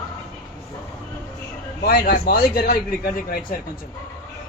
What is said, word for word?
Bye బాగా జరగాలి. ఇక్కడ ఇక్కడ రైట్ సైడ్ కొంచెం